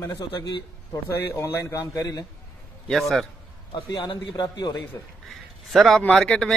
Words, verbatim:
मैंने सोचा कि थोड़ा सा ये ऑनलाइन काम कर ही लें। Yes sir. अति आनंद की प्राप्ति हो रही है सर। सर आप मार्केट में